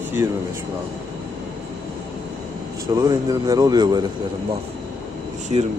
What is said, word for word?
iki yirmi beş gram. Çılgın indirimleri oluyor bu heriflerin bak. iki yirmi